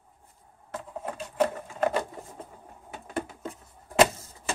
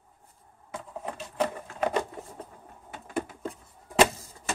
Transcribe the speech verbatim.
(no speech)